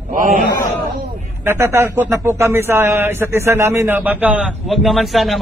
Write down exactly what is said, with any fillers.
Uh, natatakot na po kami sa isa't isa namin na baka wag naman sana